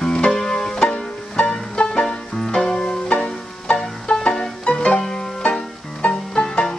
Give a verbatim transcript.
(no speech)